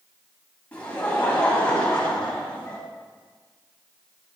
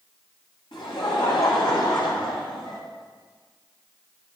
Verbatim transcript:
(no speech)